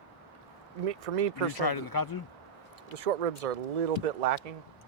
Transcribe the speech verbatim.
Me, for me personally, you tried it in the katsu? The short ribs are a little bit lacking.